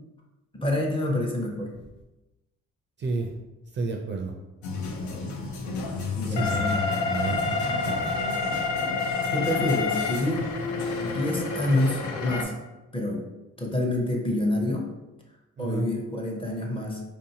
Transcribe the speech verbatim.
Para ella me parece mejor. Sí, estoy de acuerdo. ¿Qué prefieres? ¿Vivir diez años más, pero totalmente billonario? ¿O vivir cuarenta años más